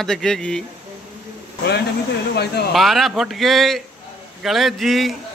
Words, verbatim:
दिखेगी बारह फुट के गणेश जी